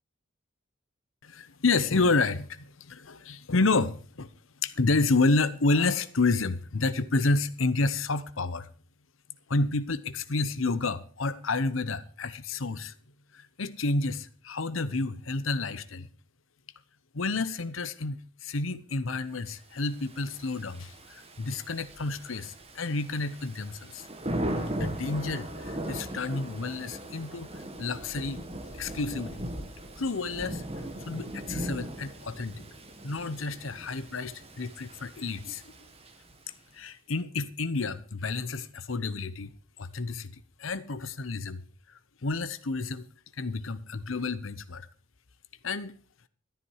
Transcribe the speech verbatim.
Yes, you are right. You know, there is wellne- wellness tourism that represents India's soft power. When people experience yoga or Ayurveda at its source, it changes how they view health and lifestyle. Wellness centers in serene environments help people slow down, disconnect from stress, and reconnect with themselves. The danger is turning wellness into luxury exclusivity. True wellness should be accessible and authentic, not just a high priced retreat for elites. In, if India balances affordability, authenticity, and professionalism, wellness tourism can become a global benchmark. And